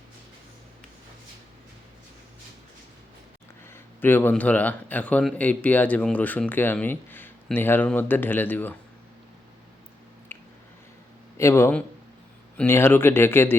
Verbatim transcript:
প্রিয় বন্ধুরা, এখন এই পেঁয়াজ এবং রসুনকে আমি নিহারের মধ্যে ঢেলে দিব এবং নিহারুকে ঢেকে